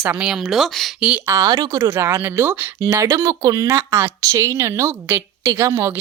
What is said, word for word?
సమయంలో ఈ ఆరుగురు రాణులు నడుముకున్న ఆ చైనును గట్టిగా మోగి